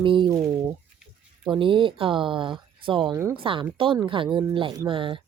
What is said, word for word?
มีอยู่ตัวนี้เอ่อสองสามต้นค่ะเงินไหลมา